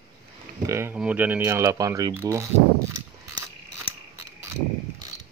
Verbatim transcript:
Oke, kemudian ini yang delapan ribu.